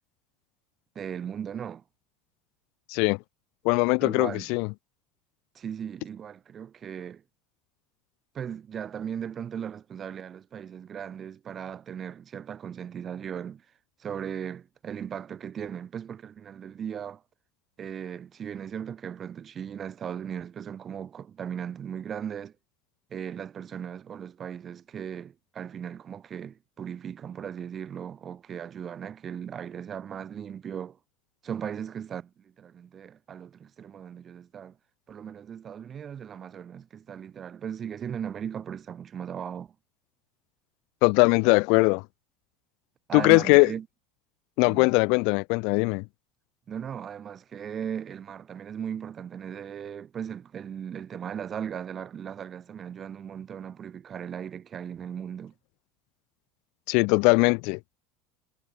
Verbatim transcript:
Del mundo no. Sí, por el momento creo que Igual, sí. sí, sí, igual creo que pues ya también de pronto la responsabilidad de los países grandes para tener cierta concientización sobre el impacto que tienen, pues porque al final del día, eh, si bien es cierto que de pronto China, Estados Unidos, pues son como contaminantes muy grandes, eh, las personas o los países que al final como que purifican, por así decirlo, o que ayudan a que el aire sea más limpio, son países que están literalmente al otro extremo donde ellos están por lo menos de Estados Unidos, el Amazonas, que está literal, pues sigue siendo en América, pero está mucho más abajo. Totalmente de acuerdo. ¿Tú crees Además que... que, No, cuéntame, cuéntame, cuéntame, dime. no, no, además que el mar también es muy importante en ese, pues el, el, el tema de las algas, de la- las algas también ayudan un montón a purificar el aire que hay en el mundo. Sí, totalmente.